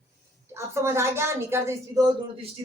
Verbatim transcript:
आप समझ आ गया, निकट दृष्टि दो, दूर दृष्टि